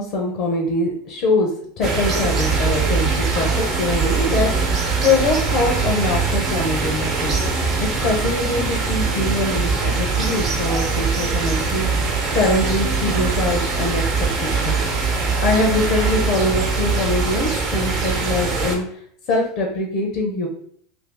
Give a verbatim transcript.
some comedy shows Tucker Carlson that provoke thought or laughter comedy movies. It particularly see people in the series of comedy, currently stereotypes and expectations. I have recently followed a few comedians who specialize in self-deprecating humor